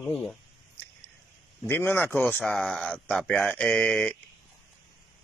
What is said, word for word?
Muy bien. Dime una cosa, Tapia. Eh,